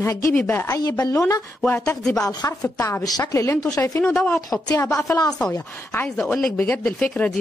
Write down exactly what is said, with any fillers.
هتجيبي بقى اي بالونه وهتاخدي بقى الحرف بتاعها بالشكل اللي انتوا شايفينه ده وهتحطيها بقى في العصايه. عايزه اقول لك بجد الفكره دي